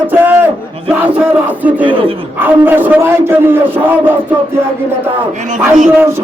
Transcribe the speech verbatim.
আমরা সবাইকে নিয়ে সব অস্ত্র ত্যাগী নেতা আন্দোলন